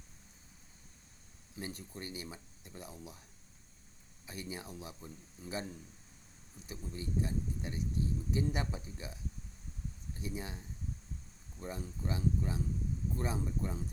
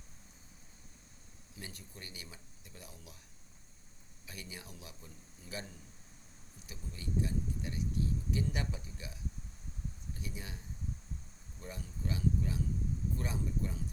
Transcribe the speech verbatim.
mensyukuri nikmat daripada Allah. Akhirnya Allah pun enggan untuk memberikan kita rezeki. Mungkin dapat juga, akhirnya kurang kurang kurang kurang berkurang